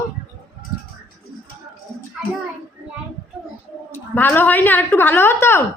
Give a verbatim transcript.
ভালো হয়নি, আর একটু ভালো হতো।